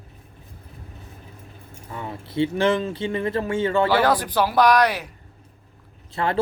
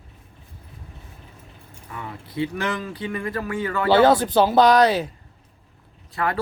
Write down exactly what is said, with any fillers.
อ่าขีดหนึ่งขีดหนึ่งก็จะมีรอยย่อสิบสองใบชา